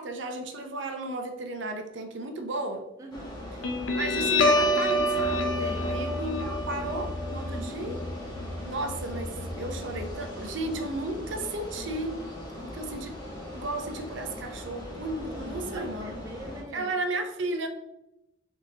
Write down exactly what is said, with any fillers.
Já a gente levou ela numa veterinária que tem aqui muito boa, uhum. Mas assim, ela tá indo, sabe? E ela parou no outro dia. Nossa, mas eu chorei tanto. Gente, eu nunca senti, nunca senti igual eu senti por essa cachorra. Não sei, não. Ela era minha filha.